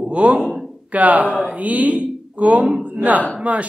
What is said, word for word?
هم كائكم نه.